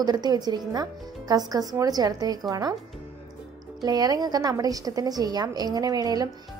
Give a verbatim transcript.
കുതിർത്തി വെച്ചിരിക്കുന്ന കസ്കസും കൂടി ചേർത്ത് വെക്കുവാണ്. ലെയറിംഗ് ഒക്കെ നമ്മുടെ ഇഷ്ടത്തിന് ചെയ്യാം. എങ്ങനെ വേണേലും